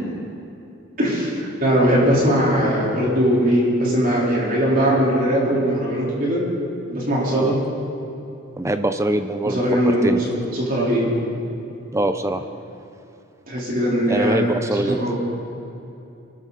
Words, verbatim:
لا أنا باحب أسمع برضه مين، بس ما يعني بعيدًا بقى عن الراب والمهرجانات وكده، باسمع أصالة. باحب أصالة جدًا برضه أصالة أنت كمان فكّرتني. ص صوتها رهيب. آه بصراحة. تحس كده إن يعني أنا باحب أصالة صوتها جدًا. قوي.